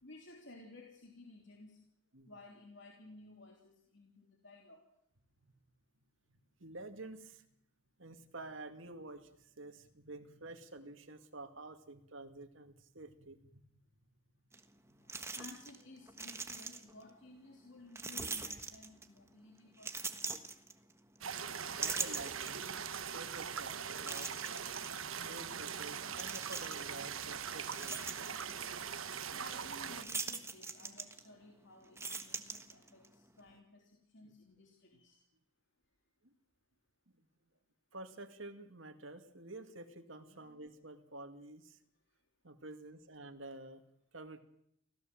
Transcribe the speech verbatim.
We should celebrate city legends while inviting new voices into the dialogue. Legends inspire new voices, bring fresh solutions for housing, transit, and safety. Transit is crucial. What changes would improve nighttime mobility for cities? Better lighting, safer crosswalks, newspapers, and affordable rides with pedestrians. Lighting is interesting. I have studied how illumination affects crime perceptions in districts. Perception matters. Real safety comes from visible police uh, presence and uh, community